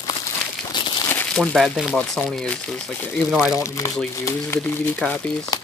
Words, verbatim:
One bad thing about Sony is, is like, even though I don't usually use the D V D copies,